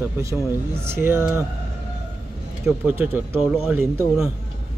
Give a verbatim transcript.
不行，一切就不就就走了领导了。